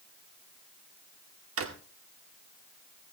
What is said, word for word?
(no speech)